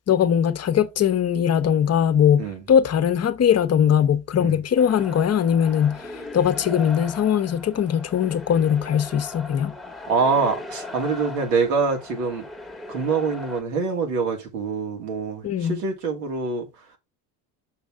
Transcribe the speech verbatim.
너가 뭔가 자격증이라던가 뭐 음. 또 다른 학위라던가 뭐 그런 게 음. 필요한 거야? 아니면은 너가 지금 있는 상황에서 조금 더 좋은 조건으로 갈 수 있어, 그냥? 아, 아무래도 그냥 내가 지금 근무하고 있는 거는 해외 영업이어가지고, 뭐, 음, 실질적으로